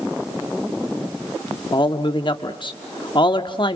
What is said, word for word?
All are moving upwards. All are climbing.